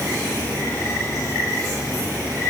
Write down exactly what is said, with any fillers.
(no speech)